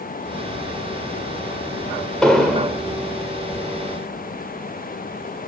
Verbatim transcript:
(no speech)